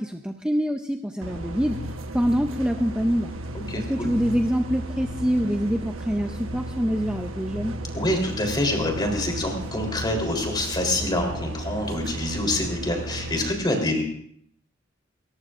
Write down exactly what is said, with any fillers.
qui sont imprimés aussi pour servir de guide pendant tout l'accompagnement. Okay, Est-ce que cool. tu veux des exemples précis ou des idées pour créer un support sur mesure avec les jeunes? Oui, tout à fait. J'aimerais bien des exemples concrets de ressources faciles à comprendre, utilisées au Sénégal. Est-ce que tu as des